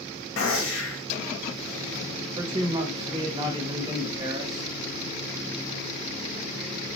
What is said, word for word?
For two months we had not even been to Paris.